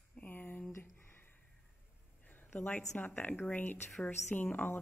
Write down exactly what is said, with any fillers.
and the light's not that great for seeing all of